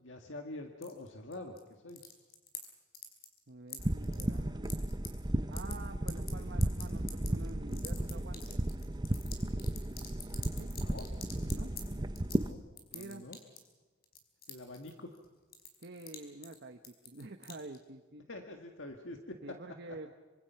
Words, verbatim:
ya sea abierto o cerrado, que soy. Ah, con la palma de las manos, porque ya no aguanta. ¿Qué era? ¿No? El abanico. Sí, no está difícil, está difícil. Sí, está difícil. Sí, porque